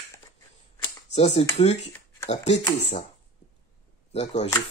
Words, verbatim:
Ça, c'est le truc à péter, ça. D'accord, j'ai